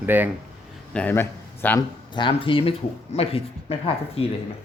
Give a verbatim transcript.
แดงเนี่ยเห็นไหมสามสามทีไม่ถูกไม่ผิดไม่พลาดสักทีเลยเห็นไหม